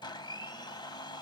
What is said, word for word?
(no speech)